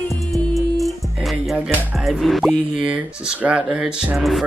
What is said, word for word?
Hey, y'all got Ivy B here. Subscribe to her channel.